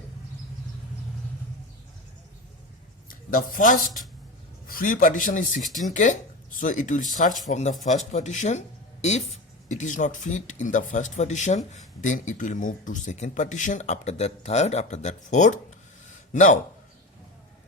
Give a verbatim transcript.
The first free partition is sixteen K, so it will search from the first partition. If it is not fit in the first partition, then it will move to second partition, after that third, after that fourth. Now,